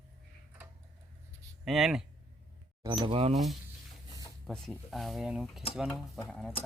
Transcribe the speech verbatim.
અહીંયા ને દબાવવાનું પછી આવે એનું ખેંચવાનું પછી આને